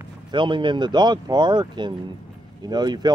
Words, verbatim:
filming in the dog park, and you know, you film